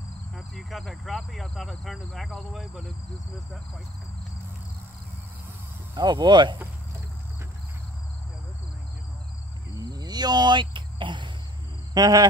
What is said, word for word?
After you caught that crappie, I thought I turned it back all the way, but it just missed that fight. Oh boy. Yeah, this one ain't getting off. Yoink!